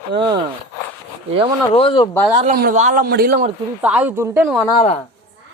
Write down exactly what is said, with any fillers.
ఏమన్నా రోజు బజార్లో అమ్మడి వాళ్ళమ్మడి ఇళ్ళమ్మడి తిరిగి తాగుతుంటే నువ్వు అనాలా.